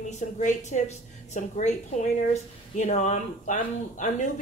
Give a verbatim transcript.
me some great tips, some great pointers. You know, I'm I'm I'm new.